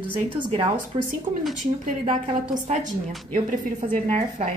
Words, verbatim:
duzentos graus por cinco minutinhos para ele dar aquela tostadinha. Eu prefiro fazer na air fryer.